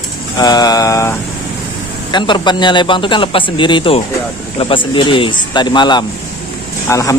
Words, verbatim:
uh, kan perbannya Lebang itu kan lepas sendiri itu, ya, lepas sendiri tadi malam. Alhamdulillah.